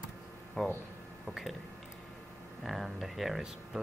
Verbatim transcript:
Oh, okay. And here is